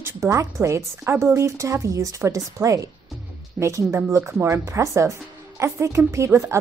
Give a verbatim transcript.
Black plates are believed to have used for display, making them look more impressive as they compete with other